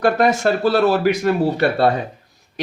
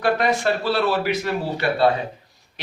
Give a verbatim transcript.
करता है, circular orbits में मूव करता है।